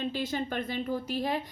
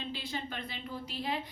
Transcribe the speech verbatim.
presentation present होती है